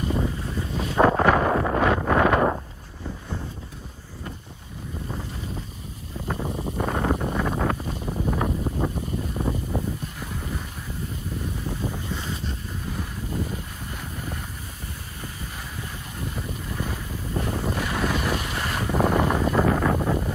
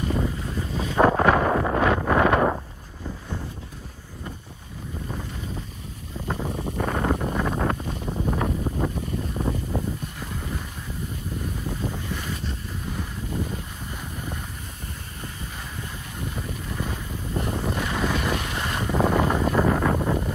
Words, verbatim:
(no speech)